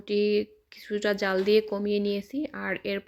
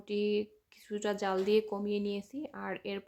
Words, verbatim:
কিছুটা জাল দিয়ে কমিয়ে নিয়েছি আর এর